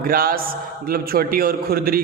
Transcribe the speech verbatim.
grass मतलब छोटी और खुरदरी